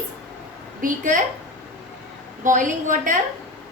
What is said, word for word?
beaker, boiling water,